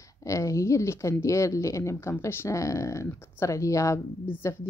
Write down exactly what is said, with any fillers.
هي اللي كندير، لان مكنبغيش نكثر عليها بزاف ديال